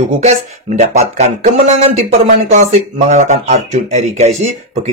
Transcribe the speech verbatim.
Goku Cash mendapatkan kemenangan di Permanen Klasik mengalahkan Arjun Erigaisi. Begitu